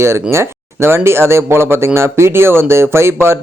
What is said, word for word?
இருக்குங்க இந்த வண்டி. அதே போல் பார்த்தீங்கன்னா பிடிஓ வந்து ஃபைவ் பார்ட்